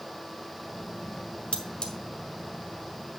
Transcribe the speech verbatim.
(no speech)